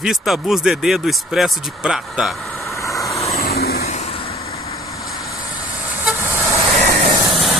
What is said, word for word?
Vista Bus D D do Expresso de Prata.